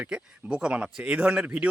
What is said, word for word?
বোকা বানাচ্ছে। এই ধরনের ভিডিও